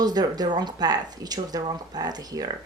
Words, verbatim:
chose the, the wrong path. You chose the wrong path here.